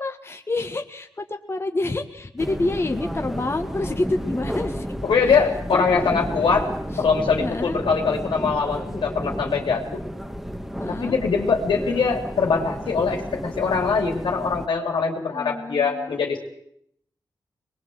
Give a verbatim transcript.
Ih, kocak parah. Jadi, jadi dia ini terbang terus gitu gimana sih? Pokoknya dia orang yang sangat kuat. Kalau misal dipukul berkali-kali pun sama lawan nggak pernah sampai jatuh. Tapi dia kejebak, jadi dia terbatasi oleh ekspektasi orang lain. Karena orang Thailand, orang lain itu berharap dia menjadi